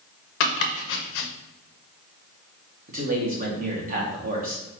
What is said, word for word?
The two ladies went near to pat the horse.